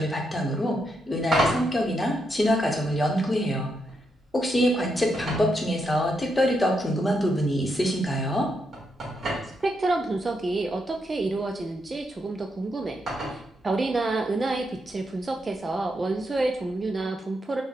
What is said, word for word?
바탕으로 은하의 성격이나 진화 과정을 연구해요. 혹시 관측 방법 중에서 특별히 더 궁금한 부분이 있으신가요? 스펙트럼 분석이 어떻게 이루어지는지 조금 더 궁금해. 별이나 은하의 빛을 분석해서 원소의 종류나 분포를